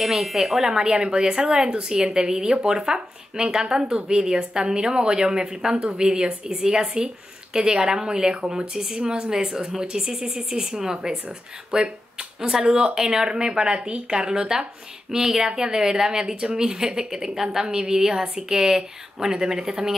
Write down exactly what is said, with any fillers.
que me dice: hola María, ¿me podrías saludar en tu siguiente vídeo, porfa? Me encantan tus vídeos, te admiro mogollón, me flipan tus vídeos y sigue así que llegarán muy lejos. Muchísimos besos, muchísimos besos. Pues un saludo enorme para ti, Carlota. Mil gracias, de verdad, me has dicho mil veces que te encantan mis vídeos, así que bueno, te mereces también